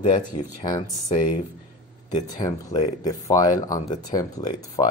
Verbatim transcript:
that you can't save the template, the file on the template file.